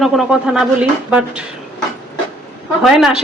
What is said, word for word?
কোনো কথা না বলি, বাট হয় না।